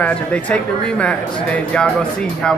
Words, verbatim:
If they take the rematch, then y'all gonna see how